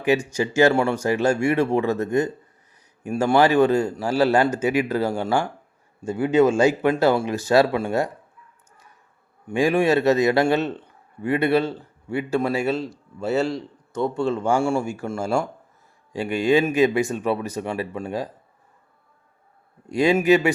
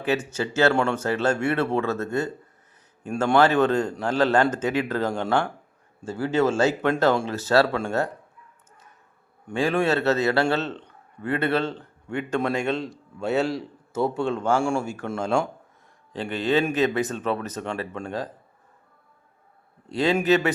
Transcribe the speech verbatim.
Carry Chettiar மடம் சைடில் வீடு போடுறதுக்கு இந்த மாதிரி ஒரு நல்ல லேண்டு தேடிட்டு இருக்காங்கன்னா இந்த வீடியோவை லைக் பண்ணிட்டு அவங்களுக்கு ஷேர் பண்ணுங்கள். மேலும் யாருக்காது இடங்கள், வீடுகள், வீட்டு மனைகள், வயல், தோப்புகள் வாங்கணும் விற்கணுன்னாலும் எங்கள் ஏஎன்கே பைசல் ப்ராப்பர்ட்டிஸை கான்டாக்ட் பண்ணுங்கள். ஏஎன்கே பைசல்